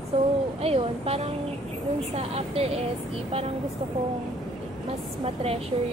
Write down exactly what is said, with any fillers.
So, ayun, parang nung sa after S E, parang gusto kong mas ma-treasure